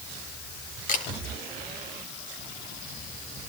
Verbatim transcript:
(no speech)